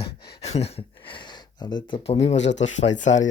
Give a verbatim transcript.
Ale to pomimo, że to Szwajcaria,